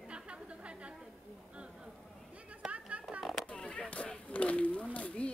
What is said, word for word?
差不多快到点。嗯嗯。那个啥，啥啥。